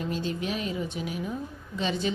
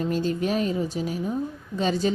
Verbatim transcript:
మీ దివ్య ఈరోజు నేను గర్జలు